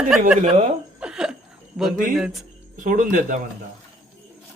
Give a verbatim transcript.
बघलं बघूनच सोडून देता म्हणता